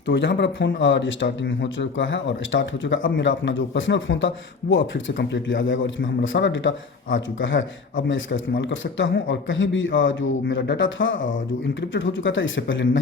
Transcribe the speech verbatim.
तो यहाँ पर फ़ोन रिस्टार्टिंग हो चुका है और स्टार्ट हो चुका है। अब मेरा अपना जो पर्सनल फ़ोन था वो अब फिर से कम्प्लीटली आ जाएगा और इसमें हमारा सारा डाटा आ चुका है। अब मैं इसका इस्तेमाल कर सकता हूँ और कहीं भी जो मेरा डाटा था जो इनक्रिप्टेड हो चुका था इससे पहले नहीं